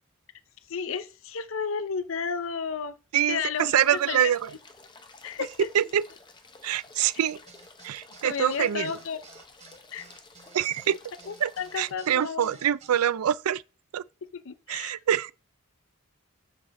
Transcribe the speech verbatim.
Sí, es cierto, me había olvidado. Sí, Que a se los casaron bichos de la le... vida real. Sí, Con mi estuvo amiga genial. estábamos como, ¿a quién se están casando? Triunfó, triunfó el amor.